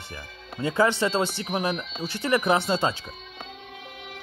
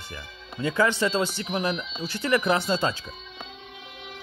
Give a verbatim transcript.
Мне кажется, этого Стикмана учителя красная тачка.